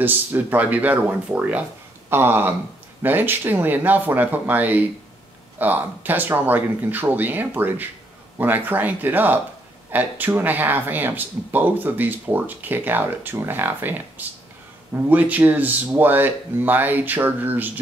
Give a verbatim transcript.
this would probably be a better one for you. Um, now, interestingly enough, when I put my um, tester on where I can control the amperage, when I cranked it up at two and a half amps, both of these ports kick out at two and a half amps, which is what my chargers do.